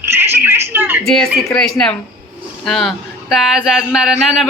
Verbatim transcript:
જય શ્રી કૃષ્ણ. જય શ્રી કૃષ્ણ. હા તો આજ આજ મારા નાના